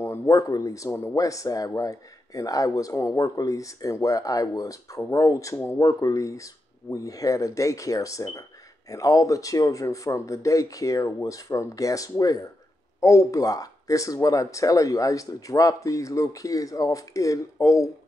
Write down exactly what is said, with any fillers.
on work release on the west side, right? And I was on work release, and where I was paroled to on work release, we had a daycare center. And all the children from the daycare was from, guess where? O Block. This is what I'm telling you. I used to drop these little kids off in O